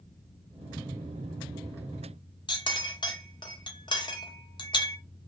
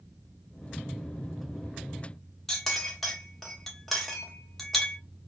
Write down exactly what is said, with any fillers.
(no speech)